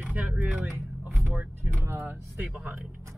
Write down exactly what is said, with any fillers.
You can't really afford to uh, stay behind.